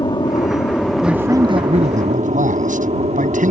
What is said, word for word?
My friend got rid of him at last by taking